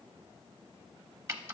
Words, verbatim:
(no speech)